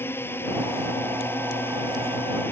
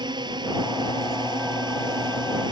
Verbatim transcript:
(no speech)